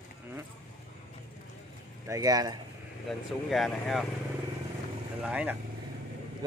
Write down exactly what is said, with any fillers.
Đây ga nè, lên xuống ga nè, thấy không? Lên lái nè.